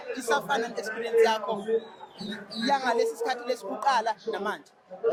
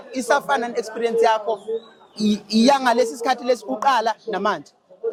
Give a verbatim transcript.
isafana experience yakho iyanga lesi sikhathi lesi uqala namanje?